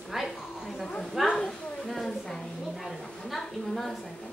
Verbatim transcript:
はい、大河君は何歳になるのかな。今何歳かな。